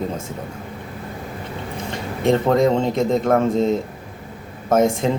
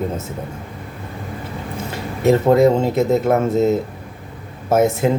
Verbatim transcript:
ছিল না। এরপরে উনিকে দেখলাম যে পায়ে